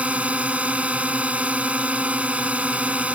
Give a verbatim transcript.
(no speech)